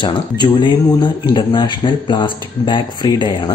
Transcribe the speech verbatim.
July മൂന്ന് international plastic bag free day ആണ്.